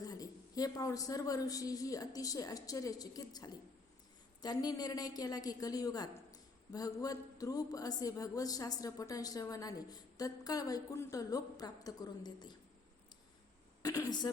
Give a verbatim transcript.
झाले. हे पाहून सर्व ऋषीही अतिशय आश्चर्यचकित झाले. त्यांनी निर्णय केला की कलियुगात भगवत रूप असे भगवत शास्त्र पठण श्रवणाने तत्काळ वैकुंठ लोक प्राप्त करून देते.